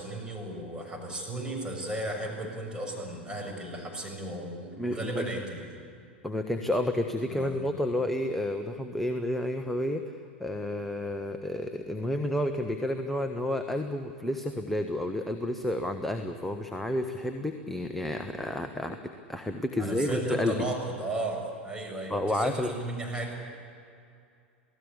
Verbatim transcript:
وحبستوني، فازاي احبك وانت اصلا اهلك اللي حابسيني وغالبا قتلوني. ما كانش اه ما كانش دي كمان النقطة اللي هو ايه آه وده حب ايه من غير اي حرية. آه آه المهم ان هو كان بيتكلم ان هو ان هو قلبه لسه في بلاده او قلبه لسه عند اهله، فهو مش عارف يحبك يعني احبك ازاي وانت قلبي. اه ايوه ايوه وعارف مني حاجة